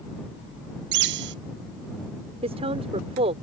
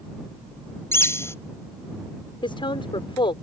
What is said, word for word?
His tones were full,